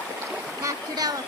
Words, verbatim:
ना खिड़ा